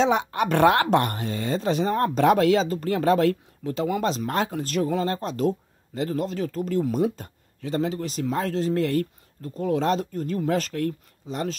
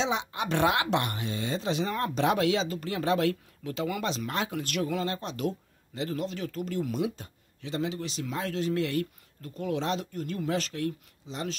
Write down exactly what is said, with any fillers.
Ela, a braba, é, trazendo uma braba aí, a duplinha braba aí. Botar uma ambas marcas nesse jogão lá no Equador, né, do nove de outubro e o Manta, juntamente com esse mais dois e meio aí, do Colorado e o New México aí, lá nos